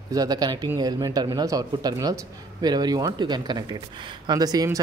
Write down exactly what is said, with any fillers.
These are the connecting element terminals, output terminals. Wherever you want, you can connect it. On the same side,